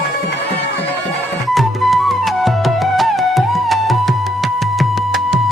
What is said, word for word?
(no speech)